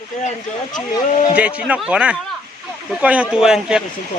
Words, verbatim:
Dễ chỉ nọc có này. Tôi coi hai tụi anh chết.